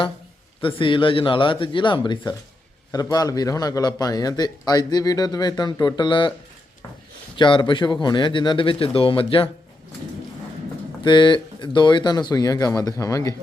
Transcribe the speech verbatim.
ਤਹਿਸੀਲ ਅਜਨਾਲਾ ਤੇ ਜ਼ਿਲ੍ਹਾ ਅੰਮ੍ਰਿਤਸਰ ਹਰਪਾਲ ਵੀਰ ਹੋਣਾ ਕੋਲ ਆਪਾਂ ਆਏ ਆ। ਤੇ ਅੱਜ ਦੀ ਵੀਡੀਓ ਦੇ ਵਿੱਚ ਤੁਹਾਨੂੰ ਟੋਟਲ ਚਾਰ ਪਸ਼ੂ ਵਿਖਾਉਣੇ ਆ, ਜਿਨ੍ਹਾਂ ਦੇ ਵਿੱਚ ਦੋ ਮੱਝਾਂ ਤੇ ਦੋ ਹੀ ਤੁਹਾਨੂੰ ਸੂਈਆਂ ਗਾਵਾਂ ਦਿਖਾਵਾਂਗੇ।